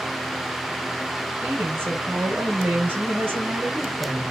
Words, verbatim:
Egin seppä oli onnien siihen sellainen yhteen.